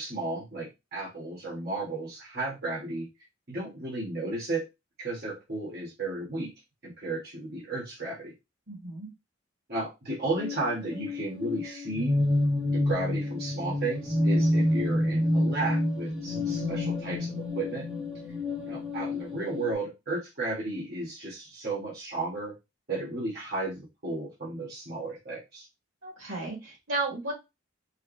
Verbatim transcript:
small, like apples or marbles, have gravity, you don't really notice it because their pull is very weak compared to the Earth's gravity. Hmm. Now, the only time that you can really see the gravity from small things is if you're in a lab with some special types of equipment. You know, out in the real world, Earth's gravity is just so much stronger that it really hides the pull from those smaller things. Okay. Now, what